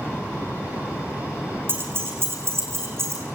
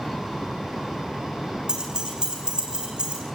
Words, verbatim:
(no speech)